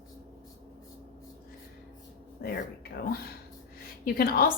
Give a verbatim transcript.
There we go. You can also